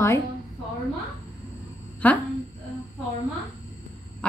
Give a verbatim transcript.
Hi. Forma. Huh? And, uh, forma.